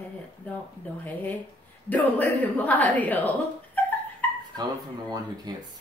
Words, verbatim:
Don't, don't, hey, don't let him lie to y'all. Coming from the one who can't